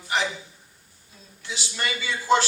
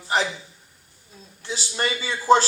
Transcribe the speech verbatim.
I, this may be a question